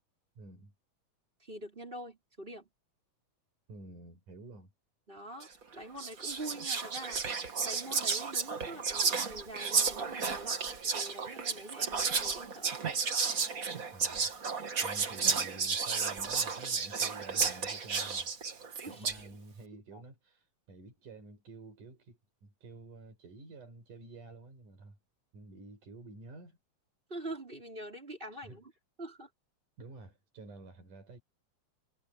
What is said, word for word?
Ừ. thì được nhân đôi số điểm. Ừ, hiểu rồi. Đó, đánh môn đấy cũng vui nha. Thật ra là đánh môn đấy đúng là rất là có mình dài hay kiểu nó mày biết chơi mình kêu kiểu kêu chỉ cho anh chơi bida luôn á, nhưng mà thôi bị kiểu bị nhớ bị bị nhớ đến bị ám ảnh. Đúng rồi, cho nên là thành ra tới